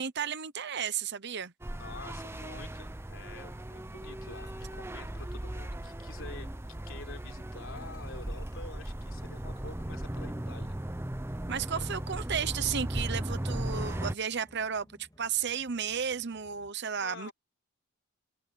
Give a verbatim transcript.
A Itália me interessa, sabia? Nossa, muito, é muito bonito lá. Recomendo pra todo mundo que quiser, que queira visitar a Europa, eu acho que seria uma boa começar pela Itália. Mas qual foi o contexto, assim, que levou tu a viajar pra Europa? Tipo, passeio mesmo, sei lá. Não,